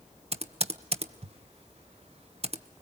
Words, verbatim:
(no speech)